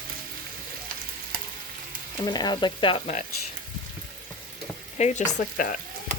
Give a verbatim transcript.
I'm going to add like that much. Okay, just like that.